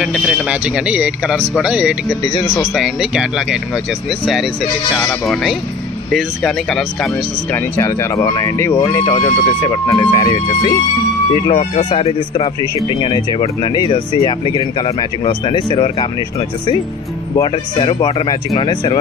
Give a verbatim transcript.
Different different matching అండి. Eight colours కూడా eight designs వస్తాయండి. క్యాటలాగ్ ఐటమ్ వచ్చేసింది. శారీస్ అయితే చాలా బాగున్నాయి. డిజైన్స్ కానీ కలర్స్ కాంబినేషన్స్ కానీ చాలా చాలా బాగున్నాయండి. ఓన్లీ థౌజండ్ రూపీసే పడుతుందండి శారీ వచ్చేసి. వీటిలో ఒక్కసారి తీసుకున్న ఫ్రీ షిప్పింగ్ అనేది చేయబడుతుందండి. ఇది వచ్చి యాప్లీ గ్రీన్ కలర్ మ్యాచింగ్ లో వస్తుంది. సిల్వర్ కాంబినేషన్ వచ్చేసి బార్డర్ ఇచ్చారు. బార్డర్ మ్యాచింగ్ లోనే సిల్వర్